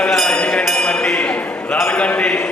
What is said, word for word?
ఎన్నికైనటువంటి రావికంటి